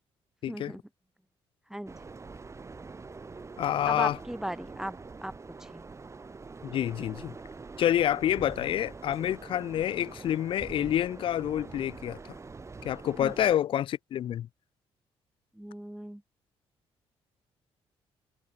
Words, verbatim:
हुँ, ठीक है। हुँ, हुँ। हाँ जी। अब आ, आपकी बारी, आप आप पूछिए। जी जी जी। चलिए आप ये बताइए, आमिर खान ने एक फिल्म में एलियन का रोल प्ले किया था, क्या आपको हुँ, पता है वो कौन सी फिल्म है? हुँ,